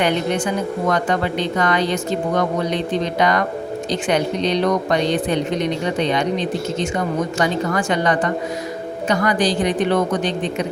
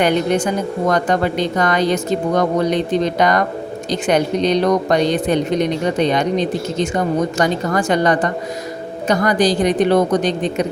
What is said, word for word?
Celebration हुआ था birthday का। ये उसकी बुआ बोल रही थी बेटा एक सेल्फ़ी ले लो, पर ये सेल्फ़ी लेने के लिए तैयार ही नहीं थी क्योंकि इसका मुंह पता नहीं कहाँ चल रहा था, कहाँ देख रही थी लोगों को देख देख कर।